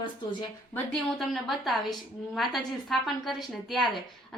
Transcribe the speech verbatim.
વસ્તુ છે બધી હું તમને બતાવીશ, માતાજી સ્થાપન કરીશ ને ત્યારે।